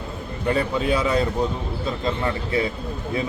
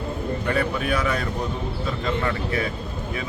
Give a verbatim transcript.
ಬೆಳೆ ಪರಿಹಾರ ಇರ್ಬೋದು, ಉತ್ತರ ಕರ್ನಾಟಕಕ್ಕೆ ಏನು